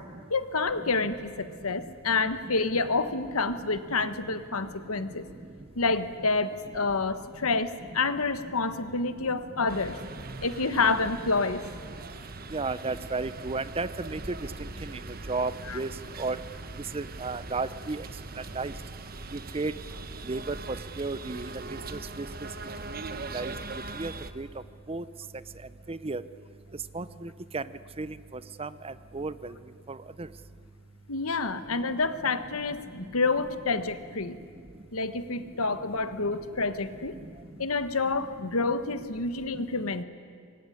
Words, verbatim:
You can't guarantee success, and failure often comes with tangible consequences like debts, uh, stress, and the responsibility of others if you have employees. Yeah, that's very true, and that's a major distinction in the job risk, or this is uh, largely externalized. You paid labor for security, the business risk is internalized. You bear the weight of both success and failure. Responsibility can be thrilling for some and overwhelming for others. Yeah, another factor is growth trajectory. Like if we talk about growth trajectory, in a job, growth is usually incremental.